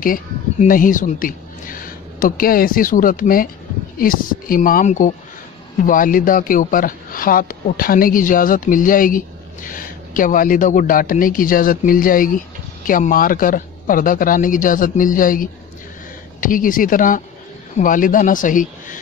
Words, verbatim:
के नहीं सुनती। तो क्या ऐसी सूरत में इस इमाम को वालिदा के ऊपर हाथ उठाने की इजाज़त मिल जाएगी? क्या वालिदा को डांटने की इजाज़त मिल जाएगी? क्या मार कर पर्दा कराने की इजाज़त मिल जाएगी? ठीक इसी तरह वालिदा ना सही,